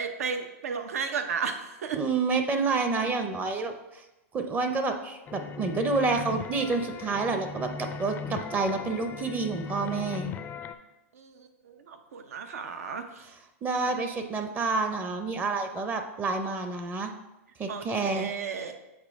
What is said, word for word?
ไปไปร้องไห้ก่อนนะ อืมไม่เป็นไรนะอย่างน้อยแบบคุณอ้วนก็แบบแบบเหมือนก็ดูแลเขาดีจนสุดท้ายแหละแล้วก็แบบกลับรถกลับใจแล้วเป็นลูกที่ดีของพ่อแม่อืมขอบคุณนะคะได้ไปเช็คน้ำตานะมีอะไรก็แบบไลน์มานะเทคโอเคแคร์